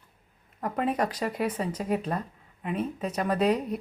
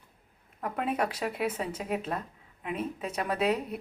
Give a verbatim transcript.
आपण एक अक्षरखेळ संच घेतला आणि त्याच्यामध्ये